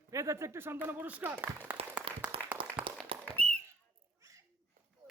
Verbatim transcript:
এ যাচ্ছে একটি সান্ত্বনা পুরস্কার।